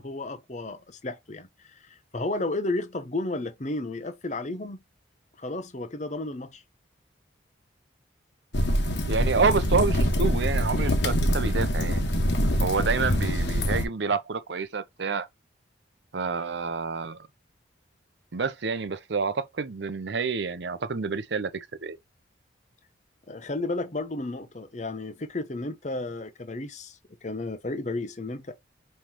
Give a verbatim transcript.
هو أقوى أسلحته يعني. فهو لو قدر يخطف جون ولا اتنين ويقفل عليهم خلاص هو كده ضمن الماتش. يعني اه بس هو مش اسلوبه، يعني عمري ما شفت ارتيتا بيدافع، يعني هو دايما بي- بيهاجم، بيلعب كوره كويسه بتاع ف بس يعني بس اعتقد ان النهائي، يعني اعتقد ان باريس هي اللي هتكسب يعني. خلي بالك برضو من نقطة، يعني فكرة ان انت كباريس كان فريق باريس ان انت